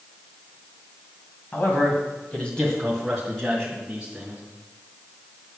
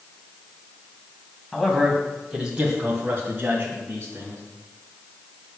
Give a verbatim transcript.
However, it is difficult for us to judge these things.